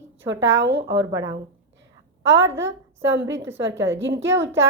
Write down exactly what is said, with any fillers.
छोटाऊँ और बढ़ाऊँ। अर्ध समृद्ध स्वर क्या है, जिनके उच्चारण